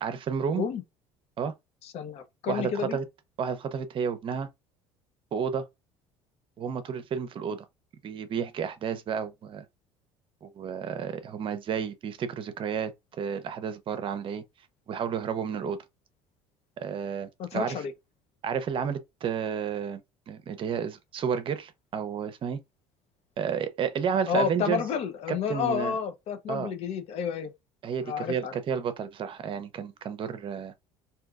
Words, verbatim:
عارف فيلم روم؟ روم اه. استنى فكرني واحدة كده بيه. اتخطفت واحدة اتخطفت هي وابنها في أوضة، وهم طول الفيلم في الأوضة بي- بيحكي أحداث بقى، وهم ازاي بيفتكروا ذكريات آه، الأحداث بره عاملة ايه، ويحاولوا يهربوا من الأوضة. آه، ما لو اتفرجش عارف عليه. عارف اللي عملت آه، اللي هي سوبر جيرل، أو اسمها ايه، آه، اللي عمل في اه بتاع افنجرز مارفل اه كابتن. اه آه، بتاعت مارفل اه، الجديد، ايوه ايوه. هي دي كانت هي عارفها كانت عارفها. هي البطل بصراحة، يعني كان كان دور